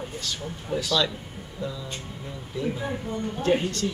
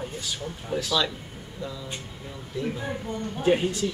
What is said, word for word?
This one. Well, it's like um, you know, Beamer. Yeah, he's he.